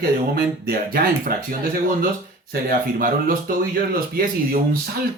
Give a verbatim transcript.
que de un momento, de allá en fracción de segundos, se le afirmaron los tobillos, los pies y dio un salto